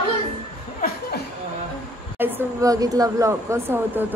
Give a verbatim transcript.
बघितला ब्लॉग कसा होता.